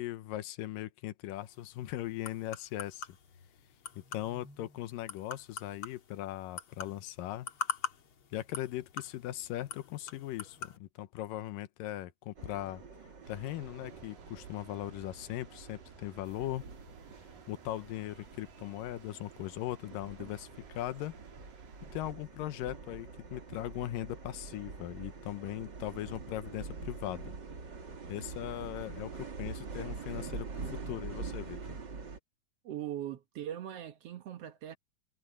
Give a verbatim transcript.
vai ser meio que, entre aspas, o meu I N S S. Então eu tô com os negócios aí pra, pra lançar. E acredito que se der certo eu consigo isso. Então provavelmente é comprar terreno, né? Que costuma valorizar sempre, sempre tem valor. Botar o dinheiro em criptomoedas, uma coisa ou outra, dar uma diversificada. E tem algum projeto aí que me traga uma renda passiva. E também talvez uma previdência privada. Esse é, é o que eu penso em termo financeiro para o futuro. E você, Vitor? O termo é quem compra terra